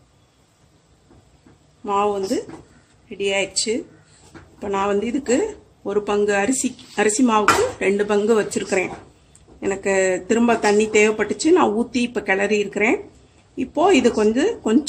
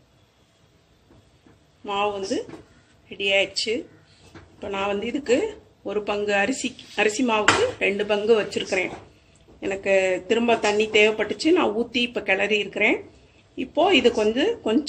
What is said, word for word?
மாவு வந்து ரெடி ஆயிடுச்சு. இப்போ நான் வந்து இதுக்கு ஒரு பங்கு அரிசி அரிசி மாவுக்கு ரெண்டு பங்கு வச்சுருக்கிறேன். எனக்கு திரும்ப தண்ணி தேவைப்பட்டுச்சு, நான் ஊற்றி இப்போ கிளறி இருக்கிறேன். இப்போது இது கொஞ்சம் கொஞ்சம்